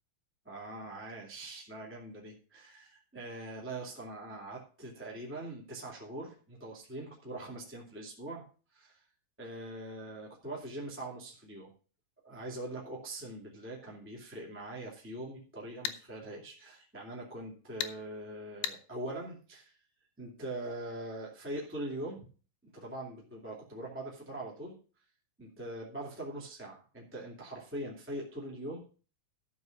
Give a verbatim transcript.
اه، عاش. لا، جامدة دي. آه لا يا اسطى، انا أنا قعدت تقريبا تسع شهور متواصلين، كنت بروح خمس ايام في الاسبوع. آه كنت بقعد في الجيم ساعة ونص في اليوم. عايز اقول لك، اقسم بالله كان بيفرق معايا في يومي بطريقة ما تتخيلهاش. يعني انا كنت آه اولا، انت فايق طول اليوم. انت طبعا بتبقى- كنت بروح بعد الفطار على طول. انت بعد الفطار بنص ساعة، انت انت حرفيا فايق طول اليوم.